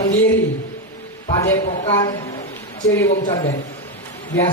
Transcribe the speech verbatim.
Sendiri, Padepokan, Ciliwung Condet.